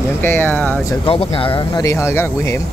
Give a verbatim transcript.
những cái uh, sự cố bất ngờ đó, nó đi hơi rất là nguy hiểm.